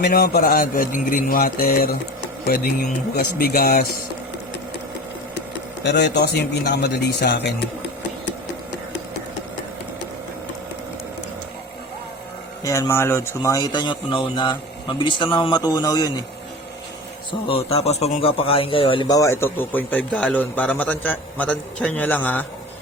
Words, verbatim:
May naman paraan, pwedeng green water, pwedeng yung bugas-bigas. Pero ito kasi yung pinakamadali sa akin. Ayan mga lods, kung makikita nyo tunaw na, mabilis lang naman matunaw yun eh. So, tapos pag magpapakain kayo, halimbawa ito two point five gallon, para matansya, matansya nyo lang ha,